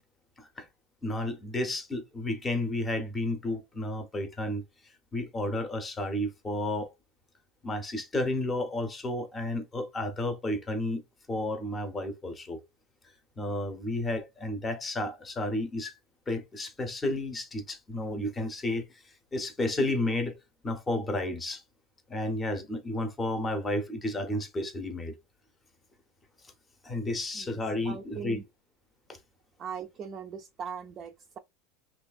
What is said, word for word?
Now this weekend we had been to uh, Paitan. We ordered a sari for my sister-in-law also, and a other Paithani for my wife also. Uh, we had, and that sa- sari is pe- specially stitched. No, you can say it's specially made now for brides. And yes, n- even for my wife, it is again specially made. And this Yes, sari, I can re- I can understand the excitement.